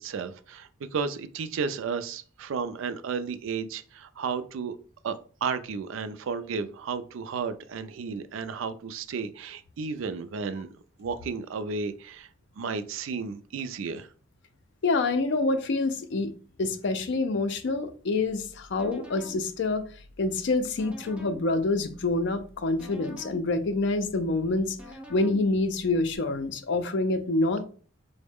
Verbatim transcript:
itself because it teaches us from an early age how to uh, argue and forgive, how to hurt and heal, and how to stay even when walking away might seem easier. Yeah, and you know what feels e- especially emotional is how a sister can still see through her brother's grown up confidence and recognize the moments when he needs reassurance, offering it not